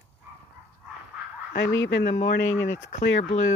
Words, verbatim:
I leave in the morning and it's clear blue.